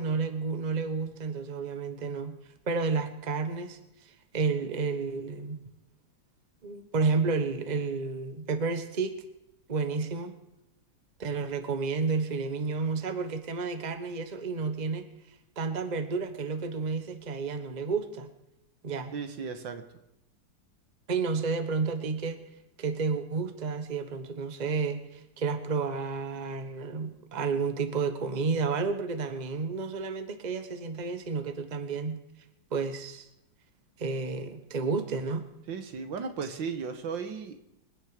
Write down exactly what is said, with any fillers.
no le, no le gusta, entonces obviamente no. Pero de las carnes, el, el por ejemplo, el, el pepper stick, buenísimo. Te lo recomiendo, el filet mignon, o sea, porque es tema de carne y eso, y no tiene tantas verduras, que es lo que tú me dices que a ella no le gusta. Ya. Sí, sí, exacto. Y no sé de pronto a ti qué, qué te gusta, si de pronto, no sé, quieras probar algún tipo de comida o algo, porque también no solamente es que ella se sienta bien, sino que tú también, pues, eh, te guste, ¿no? Sí, sí, bueno, pues sí, yo soy